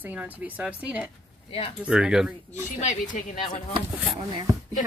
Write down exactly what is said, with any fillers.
seen on T V, so I've seen it. Yeah. Just Very good. She it. might be taking that one home. Put that one there.